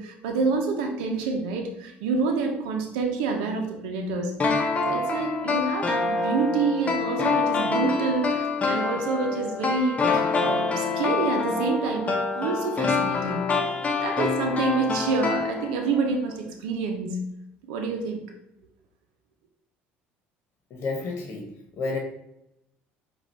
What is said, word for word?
But there's also that tension, right? You know they're constantly aware of the predators. So it's like you have beauty and also which is brutal and also which is very uh, scary at the same time, but also fascinating. That is something which uh, I think everybody must experience. What do you think? Definitely. Where